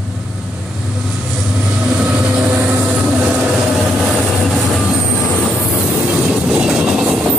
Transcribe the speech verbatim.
(no speech)